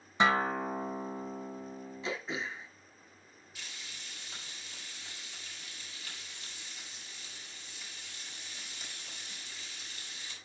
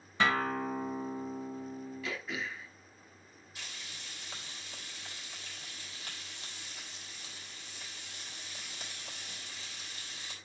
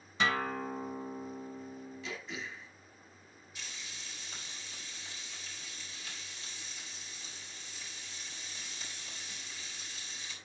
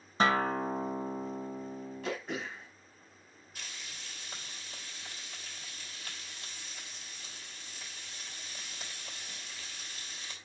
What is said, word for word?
(no speech)